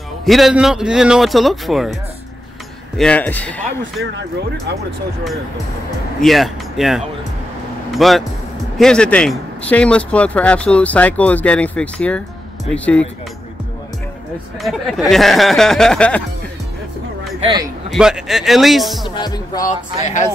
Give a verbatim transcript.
He doesn't know. He didn't know what to look for. Yeah. yeah. If I was there and I wrote it, I would have told you right now. Yeah, yeah. But here's the thing. Shameless plug for Absolute Cycle is getting fixed here. Make sure you. Yeah. Hey, but at least having rocks, it has